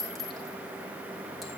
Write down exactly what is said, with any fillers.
(no speech)